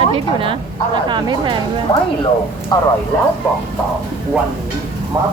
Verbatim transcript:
อาทิตย์อยู่นะราคาไม่แพงด้วยไม่ลงอร่อยแล้วบอกต่อวันนี้